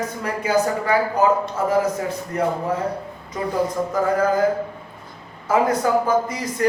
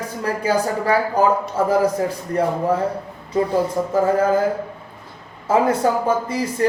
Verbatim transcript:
इसमें cassette bank और other assets दिया हुआ है, टोटल सत्तर हजार है। अन्य संपत्ति से